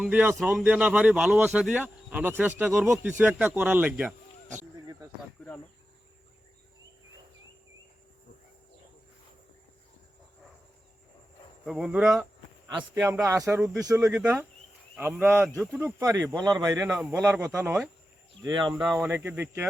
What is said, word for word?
দিয়া শ্রম দিয়া না পারি ভালোবাসা দিয়া আমরা চেষ্টা করব কিছু একটা করার লাগিয়া। তো বন্ধুরা আজকে আমরা আসার উদ্দেশ্য হলো কিটা, আমরা যতটুকু পারি বলার বাইরে না, বলার কথা নয় যে আমরা অনেকে দেখে